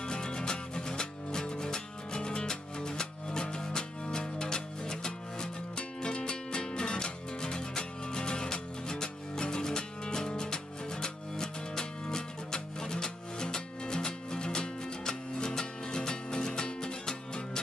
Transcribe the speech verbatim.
(no speech)